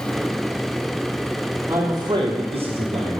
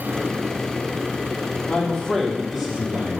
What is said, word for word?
I'm afraid that this is a